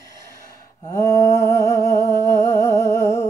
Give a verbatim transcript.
Oh.